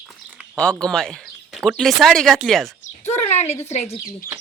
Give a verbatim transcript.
अग माय कुठली साडी घातली आज चोरून आणली दुसऱ्या तिथली